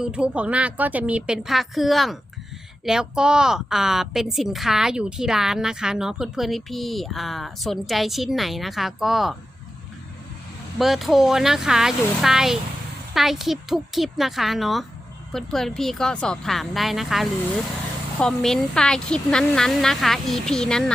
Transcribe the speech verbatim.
YouTube ของนาคก็จะมีเป็นพระเครื่องแล้วก็อ่าเป็นสินค้าอยู่ที่ร้านนะคะเนาะเพื่อนๆพี่ๆอ่าสนใจชิ้นไหนนะคะก็เบอร์โทรนะคะอยู่ใต้ใต้คลิปทุกคลิปนะคะเนาะเพื่อนๆพี่ก็สอบถามได้นะคะหรือคอมเมนต์ใต้คลิปนั้นๆนะคะ อี พี นั้นๆ